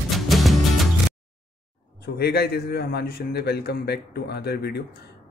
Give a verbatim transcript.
So hey guys, this is Himanshu Shinde. Welcome back to another video.